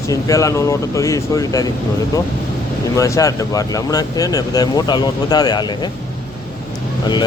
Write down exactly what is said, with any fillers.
ચીન પહેલાંનો લોટ હતો એ સોળ તારીખનો હતો, એમાં ચાર ડબ્બા. એટલે હમણાં છે ને બધા મોટા લોટ વધારે હાલે છે, એટલે